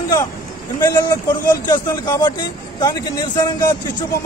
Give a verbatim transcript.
ఎమ్మెల్యేలను కొనుగోలు చేస్తున్నారు కాబట్టి దానికి నిరసనగా టిష్యూ